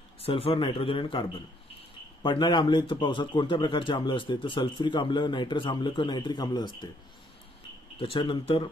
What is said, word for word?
Sulphur, nitrogen आणि carbon. पडणाऱ्या आम्लयुक्त पावसात कोणत्या प्रकारचे आम्ल असते? तर सल्फ्युरिक आम्ल, नायट्रस आम्ल किंवा नायट्रिक आम्ल असते. त्याच्यानंतर